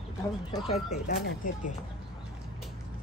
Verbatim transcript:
따뜻해, 따뜻해.